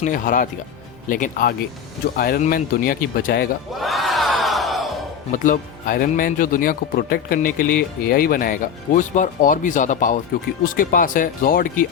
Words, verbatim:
ने हरा दिया, लेकिन आगे जो आयरन मैन दुनिया की बचाएगा, मतलब आयरन मैन जो दुनिया को प्रोटेक्ट करने के लिए एआई बनाएगा, वो इस बार और भी ज्यादा पावर, क्योंकि उसके पास है ज़ॉर्ड की